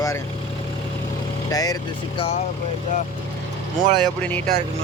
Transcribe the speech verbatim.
பாருங்க டயருக்கு சிக்காக போயிருந்தா மூளை எப்படி நீட்டாக இருக்குங்களா.